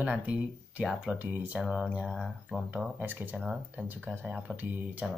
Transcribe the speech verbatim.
Nanti diupload di channelnya Plonto S G Channel dan juga saya upload di channel